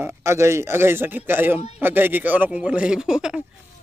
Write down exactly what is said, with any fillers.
agay agay sakit kayon, agay gikaon akong balahibo.